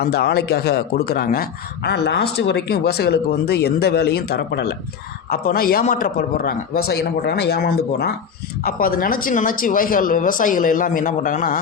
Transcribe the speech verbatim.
அந்த ஆலைக்காக கொடுக்குறாங்க. ஆனால் லாஸ்ட்டு வரைக்கும் விவசாயிகளுக்கு வந்து எந்த வேலையும் தரப்படலை. அப்போனா ஏமாற்றப்படுறாங்க. விவசாயி என்ன பண்ணுறாங்கன்னா ஏமாந்து போகிறான். அப்போ அதை நினச்சி நினச்சி விவசாயிகள் விவசாயிகள் எல்லாமே என்ன பண்ணுறாங்கன்னா